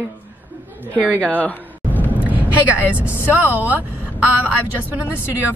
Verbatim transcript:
Here we go. Hey guys, so um, I've just been in the studio